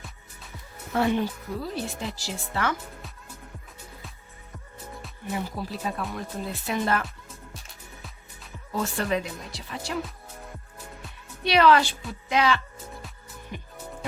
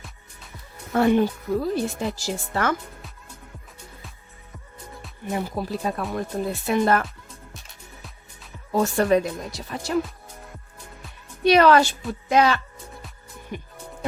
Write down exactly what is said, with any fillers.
Anul H este acesta. Ne-am complicat cam mult în desen, dar o să vedem noi ce facem. Eu aș putea